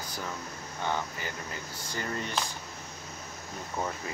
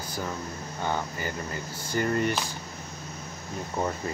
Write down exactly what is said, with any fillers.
some um, animated series, and of course we